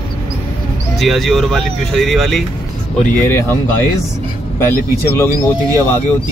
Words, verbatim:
जिया जी और वाली, पीयूषा दीदी वाली। और ये रहे हम गाइस, पहले पीछे व्लॉगिंग होती थी, अब आगे होती